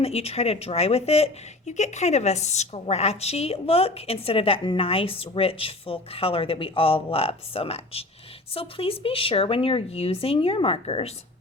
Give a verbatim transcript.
that you try to dry with it, you get kind of a scratchy look instead of that nice, rich, full color that we all love so much. So please be sure when you're using your markers